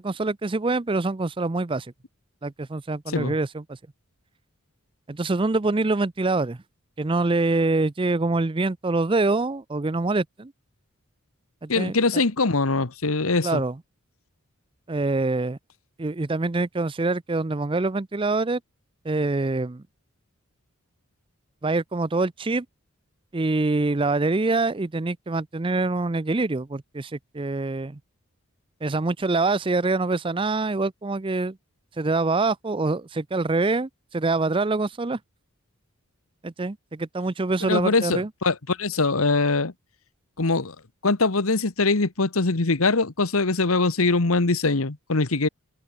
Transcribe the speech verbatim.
consolas que sí pueden, pero son consolas muy básicas, las que funcionan con Sí, pues. refrigeración pasiva. Entonces, ¿dónde poner los ventiladores? Que no les llegue como el viento a los dedos o que no molesten. Que, ¿Cachai? que no sea Eh, incómodo, ¿no? Sí, eso. claro. eh, y, y también tienes que considerar que donde pongáis los ventiladores eh, va a ir como todo el chip y la batería y tenéis que mantener un equilibrio, porque si es que pesa mucho en la base y arriba no pesa nada, igual como que se te da para abajo, o si es que al revés, se te da para atrás la consola, ¿cachai? Si es que está mucho peso en la Pero por parte de eso, arriba. por, por eso, eh, como, ¿cuánta potencia estaréis dispuestos a sacrificar? Cosa de que se pueda conseguir un buen diseño con el que